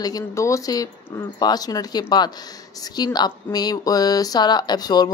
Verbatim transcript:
लेकिन दो से पाँच मिनट के बाद स्किन आप में सारा एब्सॉर्ब